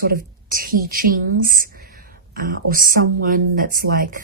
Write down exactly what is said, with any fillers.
sort of teachings uh, or someone that's like